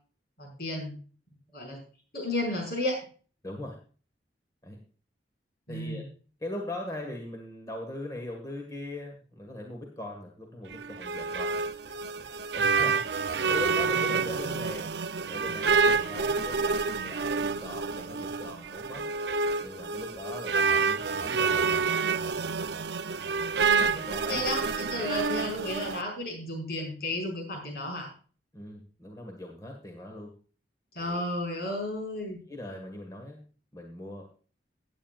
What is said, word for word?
và tiền, gọi là, tự nhiên là xuất hiện. Đúng rồi, đấy. Thì, ờ, Ừm. cái lúc đó thay vì mình đầu tư cái này đầu tư cái kia, mình có thể mua Bitcoin nè, lúc đó mua Bitcoin giờ ngon nè. Tại vì nha, cái lúc đó mình có thể đến ngân hàng để mình lấy tiền ra để mình xài Bitcoin, mình có Bitcoin để mất. Nhưng mà cái lúc đó là Hay đó, thế rồi là nha, lúc ấy là đã quyết định dùng tiền cái dùng cái khoản tiền đó hả? Ừm, lúc đó mình dùng hết tiền đó luôn. Tại vì Trời ơi! cuối đời mà như mình nói á, mình mua